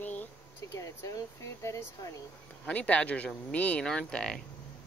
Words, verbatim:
to get its own food that is honey. Honey badgers are mean, aren't they?